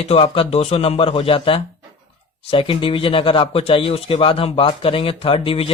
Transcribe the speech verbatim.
तो आपका दो सौ नंबर हो जाता है। सेकंड डिवीजन अगर आपको चाहिए, उसके बाद हम बात करेंगे थर्ड डिवीजन